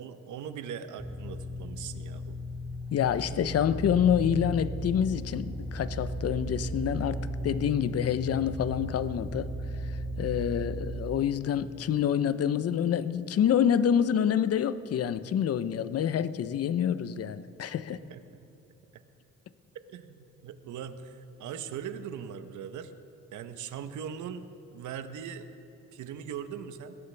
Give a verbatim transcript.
Onu bile aklında tutmamışsın ya. Ya işte şampiyonluğu ilan ettiğimiz için kaç hafta öncesinden artık dediğin gibi heyecanı falan kalmadı. Ee, o yüzden kimle oynadığımızın öne kimle oynadığımızın önemi de yok ki, yani kimle oynayalım, herkesi yeniyoruz yani. Ulan abi şöyle bir durum var birader. Yani şampiyonluğun verdiği primi gördün mü sen?